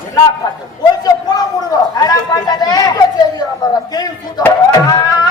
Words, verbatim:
என்ன பாட்டு? ஓய்ச்ச போன முடுங்க. அட பாட்டதே. கேவி சூதா.